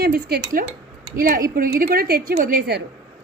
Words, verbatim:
బిస్కెట్స్లో ఇలా ఇప్పుడు ఇది కూడా తెచ్చి వదిలేశారు.